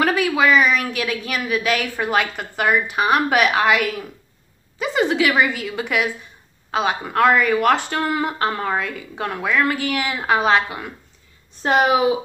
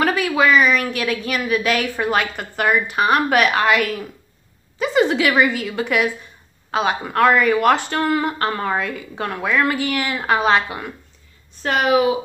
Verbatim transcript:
I'm going to be wearing it again today for like the third time, but I, this is a good review because I like them. I already washed them. I'm already going to wear them again. I like them. So